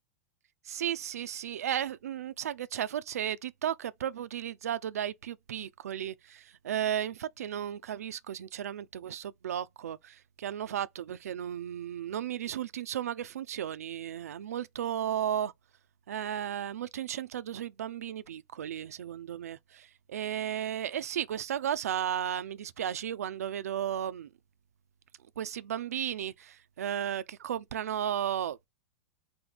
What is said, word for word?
Sì, sì, sì, eh, mm, sai che c'è, forse TikTok è proprio utilizzato dai più piccoli. Eh, infatti non capisco sinceramente questo blocco che hanno fatto perché non, non mi risulti insomma che funzioni. È molto, eh, molto incentrato sui bambini piccoli, secondo me. E, e sì, questa cosa mi dispiace, io quando vedo mm, questi bambini eh, che comprano